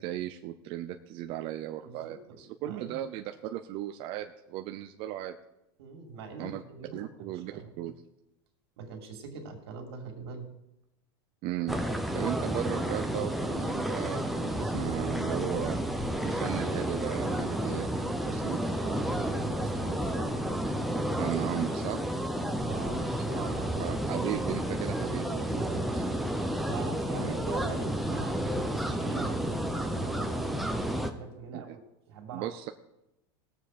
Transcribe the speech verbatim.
تعيش والترندات تزيد عليا برضه عادي، اصل كل ده بيدخله فلوس عادي، هو بالنسبه له عادي. مم. مع هو ان ما ما كانش بيتكلمش ويديله فلوس. ما كانش سكت على الكلام ده، خلي بالك. امم طب انت جرب بقى الاول اللي هو يغني حلو ده من الاول. غنى عمرو صح؟ حبيبي انت كده حبيبي. جميلة أوي، بحبها أوي. بص